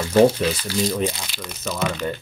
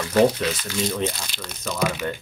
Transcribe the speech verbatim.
volt this immediately after they sell out of it.